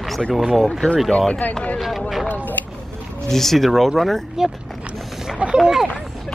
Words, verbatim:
It's like a little prairie dog. Did you see the Roadrunner? Yep. Look at this.